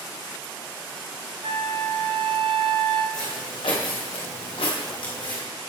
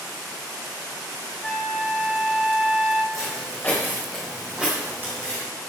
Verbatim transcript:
(no speech)